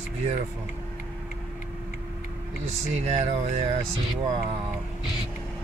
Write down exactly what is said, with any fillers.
It's beautiful. You just seen that over there. I said, wow.